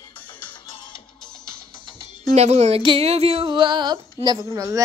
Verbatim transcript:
Never gonna give you up, never gonna let